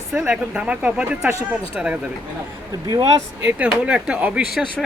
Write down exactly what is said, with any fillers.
Sell এখন ধামাকা অফারে চারশো পঞ্চাশ টাকা যাবে। তো ভিউয়ার্স, এটা হলো একটা অবিশ্বাস্য